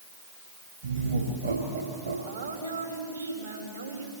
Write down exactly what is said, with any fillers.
Wow.